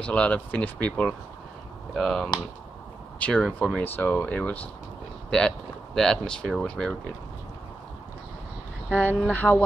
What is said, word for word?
There's a lot of Finnish people um, cheering for me, so it was the the atmosphere was very good. And how